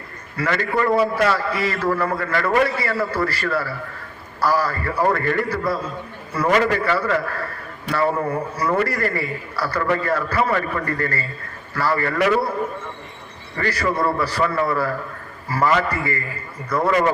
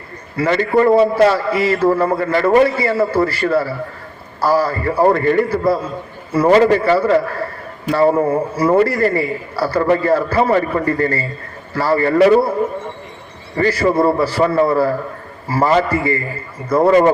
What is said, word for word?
ನಡ್ಕೊಳ್ಳುವಂಥ ಇದು ನಮಗೆ ನಡವಳಿಕೆಯನ್ನು ತೋರಿಸಿದ್ದಾರೆ. ಆ ಅವ್ರು ಹೇಳಿದ್ದು ಬ ನೋಡಬೇಕಾದ್ರೆ ನಾನು ನೋಡಿದ್ದೇನೆ, ಅದರ ಬಗ್ಗೆ ಅರ್ಥ ಮಾಡಿಕೊಂಡಿದ್ದೇನೆ. ನಾವೆಲ್ಲರೂ ವಿಶ್ವಗುರು ಬಸವಣ್ಣವರ ಮಾತಿಗೆ ಗೌರವ